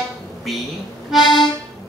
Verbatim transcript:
B,